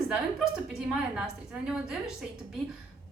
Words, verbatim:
Не знаю, він просто підіймає настрій. Ти на нього дивишся і тобі